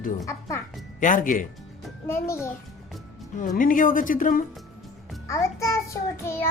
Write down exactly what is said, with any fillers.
ಅಪ್ಪ ಯಾರಿಗೆ? ನನಗೆ. ನಿನಗೆ ಯಾವಾಗ ಹಚ್ಚಿದ್ರಮ್ಮ? ಅವತ್ತ